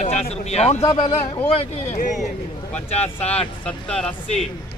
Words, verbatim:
पचास रुपया कौन सा पहले वो है कि पचास साठ सत्तर अस्सी